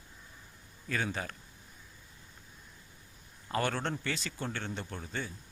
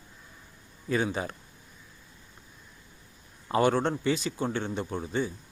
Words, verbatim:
இருந்தார். அவருடன் பேசிக்கொண்டிருந்த பொழுது